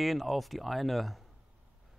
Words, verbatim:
Gehen auf die eine